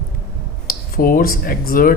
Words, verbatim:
Force exerts